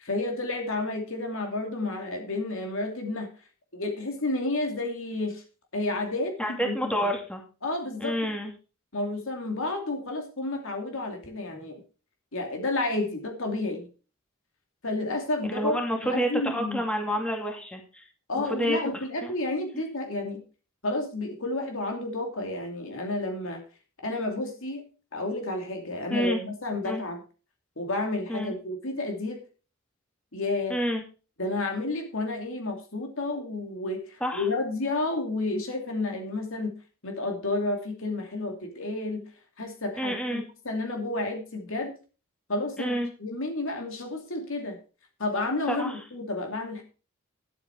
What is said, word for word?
فهي طلعت عملت كده مع برضه مع بين مرات ابنها. يعني تحس ان هي زي هي عادات عادات موروثة. متوارثة. اه بالظبط، امم موروثة من بعض وخلاص هم اتعودوا على كده. يعني يعني ده العادي، ده الطبيعي. فللأسف اللي هو دوت المفروض هي بيؤدي تتأقلم على المعاملة الوحشة. اه المفروض هي لا، وفي الاخر تتأقلم. يعني بتزهق. يعني خلاص بي- كل واحد وعنده طاقة. يعني انا لما انا ما بصي اقول لك على حاجة، انا لو امم مثلا بتعب وبعمل الحاجة امم دي وفي تقدير، ياه، امم ده انا هعمل لك وانا ايه مبسوطة و- صح. وراضية وشايفة ان إن مثلا متقدرة، في كلمة حلوة بتتقال، حاسة بحنان، امم حاسة ان انا جوه عيلتي بجد. خلاص انا مش امم يهمني بقى، مش هبص لكده، هبقى عاملة وانا صح. مبسوطة بقى بعمل